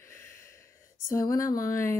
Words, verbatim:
So I went online